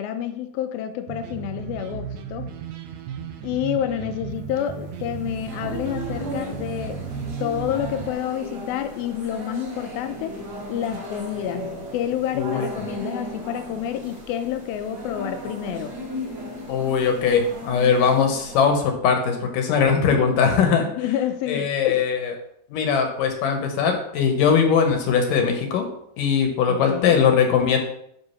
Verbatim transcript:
a México creo que para finales de agosto. Y bueno, necesito que me hables acerca de todo lo que puedo visitar y lo más importante, las comidas. ¿Qué lugares me recomiendas así para comer y qué es lo que debo probar primero? Uy, ok. A ver, vamos, vamos por partes porque es una gran pregunta. Sí. Eh, mira, pues para empezar, eh, yo vivo en el sureste de México y por lo cual te lo recomiendo.